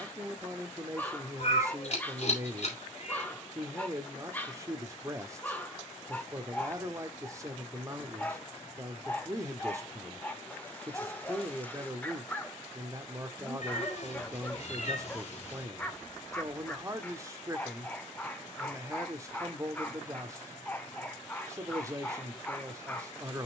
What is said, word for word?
Acting upon information he had received from the native, he headed not to shoot his breasts, but for the ladder-like descent of the mountain down which we had just come, which was clearly a better route than that marked out in old Don Silvestro's plan. So when the heart is stricken and the head is humbled of the dust, civilization fails us utterly.